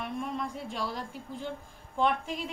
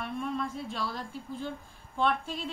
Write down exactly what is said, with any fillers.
November মাসে জগদ্ধাত্রী পুজোর পর থেকে